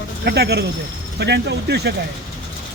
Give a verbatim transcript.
थट्टा करत होते. पण त्यांचा उद्देश काय?